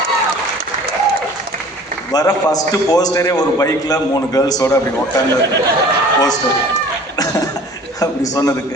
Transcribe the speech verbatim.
வர ஃபர்ஸ்ட் போஸ்டரே ஒரு பைக்ல மூணு கேர்ள்ஸோட அப்படி உட்காந்து போஸ்டர் அப்படி சொன்னதுக்கு